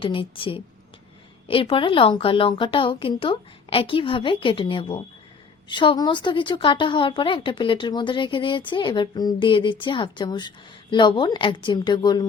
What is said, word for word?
কেটে নিচ্ছি। এরপরে লঙ্কা লঙ্কাটাও কিন্তু একইভাবে কেটে নেব। সমস্ত কিছু কাটা হওয়ার পরে একটা প্লেটের মধ্যে রেখে দিয়েছি। এবার দিয়ে দিচ্ছি হাফ চামচ লবণ, এক চিমটে গোলমরিচ